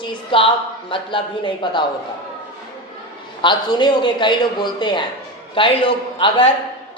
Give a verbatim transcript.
चीज का मतलब भी नहीं पता होता। आप सुने होंगे कई लोग बोलते हैं, कई लोग अगर